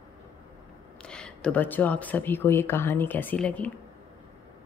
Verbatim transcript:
तो बच्चों, आप सभी को ये कहानी कैसी लगी?